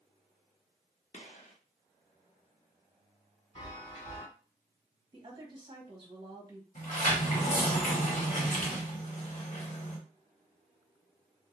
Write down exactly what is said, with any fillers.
The other disciples will all be...